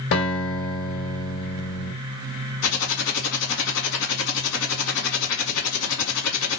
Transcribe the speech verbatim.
(no speech)